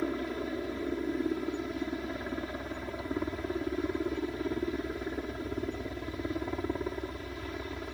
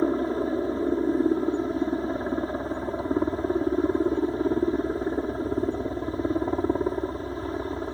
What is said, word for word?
(no speech)